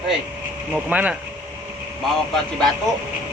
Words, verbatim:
Hei, mau kemana? Mau ke Cibatu.